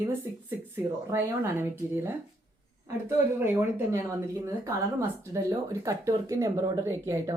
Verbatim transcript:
ഇത് six six zero rayon ആണ് material. അടുത്ത ഒരു റയോണിൽ തന്നെയാണ് വന്നിരിക്കുന്നത്. കളർ മസ്റ്റർഡ് യെല്ലോ, ഒരു കട്ട് വർക്കിന്റെ എംബ്രോയിഡറി ഒക്കെ ആയിട്ട്